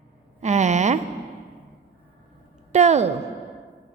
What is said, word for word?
a t